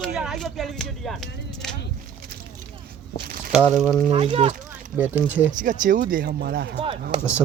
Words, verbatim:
Star વનની batting છે. કેવું દે અમારા